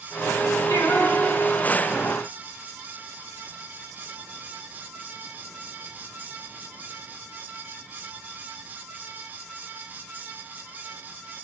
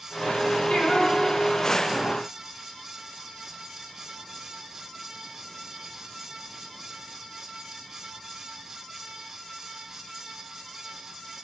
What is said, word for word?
(no speech)